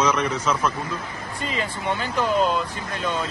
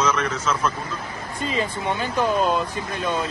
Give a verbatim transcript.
¿Puede regresar Facundo? Sí, en su momento siempre lo...